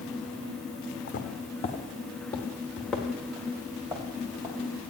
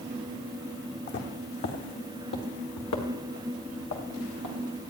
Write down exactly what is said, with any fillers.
(no speech)